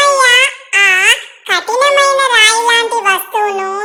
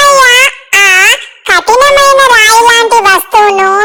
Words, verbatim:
కఠినమైన రాయి లాంటి వస్తువును